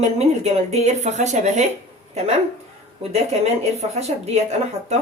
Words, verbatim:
من الجمال. دي قرفه خشب اهي، تمام، وده كمان قرفه خشب ديت انا حطاها